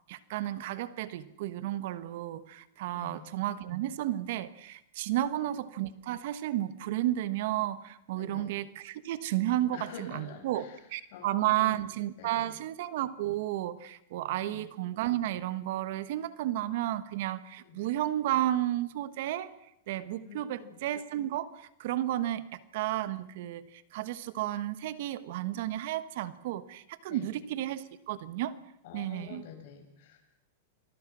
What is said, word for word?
약간은 가격대도 있고 요런 걸로 다 네. 정하기는 했었는데 지나고 나서 보니까 사실 뭐 브랜드며 뭐 이런 네네. 게 크게 중요한 것 같지는 않고 아 다만 진짜 네네. 신생하고 뭐 아이 건강이나 이런 거를 생각한다면 그냥 무형광 소재 네 음. 무표백제 쓴 거 그런 거는 약간 그 가죽수건 색이 완전히 하얗지 않고 약간 네. 누리끼리 할 수 있거든요. 아 네네. 네네.